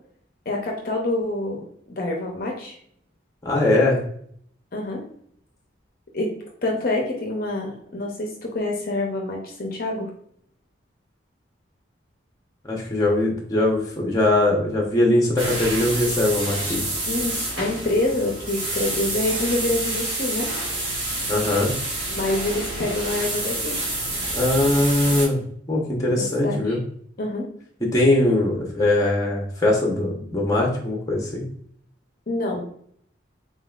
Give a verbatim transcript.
É a capital do da erva mate. Ah, é? Aham. E tanto é que tem uma. Não sei se tu conhece a erva mate Santiago. Acho que já vi, já, já, já vi ali em Santa Catarina, eu vi essa erva mate. Hum, a empresa que produz é do Rio Grande do Sul, né? Aham. Mas eles pegam a erva daqui. Ah, pô, que Da interessante, cidade. viu? Aham. E tem é, festa do, do mate, alguma coisa assim? Não.